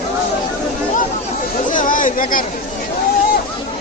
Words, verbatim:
ভাই বেকার